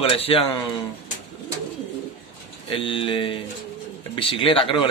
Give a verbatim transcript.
Le decían el, el bicicleta, creo.